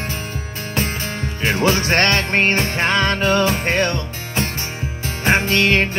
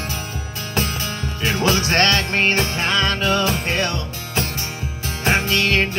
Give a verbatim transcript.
It was exactly the kind of hell I needed